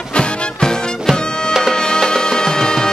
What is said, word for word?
(no speech)